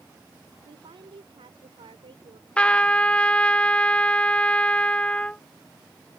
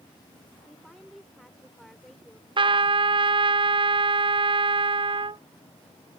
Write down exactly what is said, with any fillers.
We find these cats require great deal of